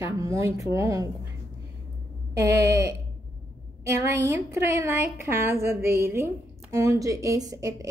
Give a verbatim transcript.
tá muito longo, é, ela entra na casa dele, onde esse